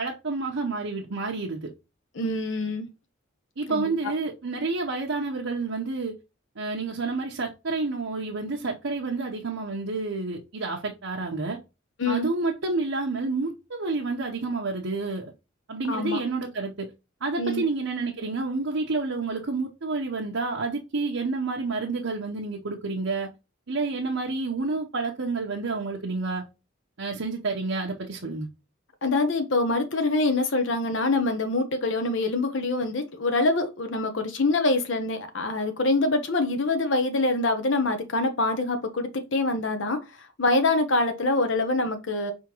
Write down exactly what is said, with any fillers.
பழக்கமாக மாறி மாறிருது. ம். இப்ப வந்து கண்டிப்பா. நெறைய வயதானவர்கள் வந்து அ நீங்க சொன்ன மாரி சர்க்கரை நோய் வந்து சர்க்கரை வந்து அதிகமா வந்து இது அஃபெக்ட் ஆறாங்க. ம். அதுவும் மட்டும் இல்லாமல் முட்டு வலி வந்து அதிகமா வருது அப்படிங்கிறது ஆமா. என்னோட கருத்து. அத பத்தி ம். நீங்க என்ன நினைக்கிறீங்க? உங்க வீட்ல உள்ளவங்களுக்கு முட்டு வலி வந்தா, அதுக்கு என்ன மாரி மருந்துகள் வந்து நீங்க குடுக்குறீங்க? இல்ல என்ன மாரி உணவு பழக்கங்கள் வந்து அவங்களுக்கு நீங்க அ செஞ்சு தர்றீங்க? அத பத்தி சொல்லுங்க. அதாவது இப்போ மருத்துவர்களே என்ன சொல்றாங்கன்னா, நம்ம அந்த மூட்டுகளையோ, நம்ம எலும்புகளையோ வந்து ஓரளவு ஒரு நமக்கு ஒரு சின்ன வயசுல இருந்தே அ அது குறைந்தபட்சம் ஒரு இருபது வயதுல இருந்தாவது நம்ம அதுக்கான பாதுகாப்பு குடுத்துக்கிட்டே வந்தா தான், வயதான காலத்துல ஓரளவு நமக்கு